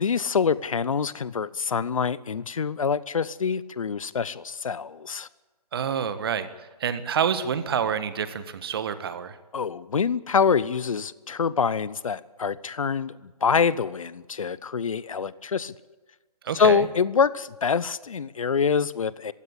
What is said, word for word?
These solar panels convert sunlight into electricity through special cells. Oh, right. And how is wind power any different from solar power? Oh, wind power uses turbines that are turned by the wind to create electricity. So Okay. it works best in areas with a